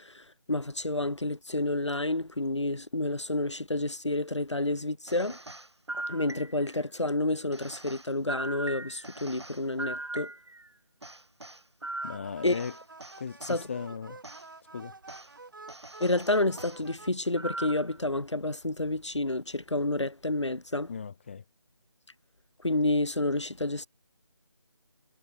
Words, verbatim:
ma facevo anche lezioni online, quindi me la sono riuscita a gestire tra Italia e Svizzera, mentre poi il terzo anno mi sono trasferita a Lugano e ho vissuto lì per un annetto. Ma e è questa... stato... Scusa. In realtà non è stato difficile perché io abitavo anche abbastanza vicino, circa un'oretta e mezza, No, ok. quindi sono riuscita a gestire